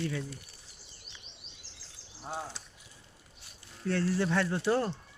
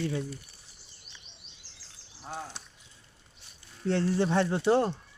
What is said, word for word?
ভাজি হ্যাঁ পেঁয়াজি যে ভাজবো তো